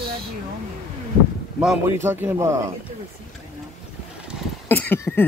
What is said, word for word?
Mom, what are you talking about?